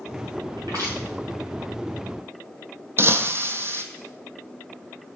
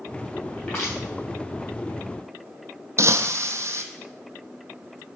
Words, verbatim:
(no speech)